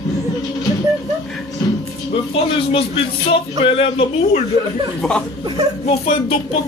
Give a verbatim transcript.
Men fan är det som har spillt saft på hela jävla bord? Va? Vad fan doppar